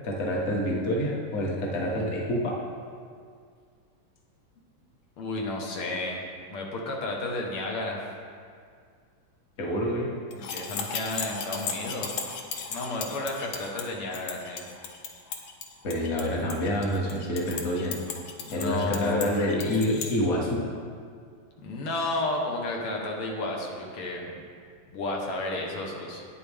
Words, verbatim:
¿Cataratas Victoria o las cataratas de Juba? Uy, no sé. Me voy por Cataratas del Niágara. Seguro, güey. Que eso no queda en Estados Unidos. No, me voy por las Cataratas del Niágara, sí. Pues la habrá cambiado, no sé si le prestó bien. En las cataratas del No. I- Iguazú. No, como que Cataratas de Iguazú. Que voy a saber eso, sos.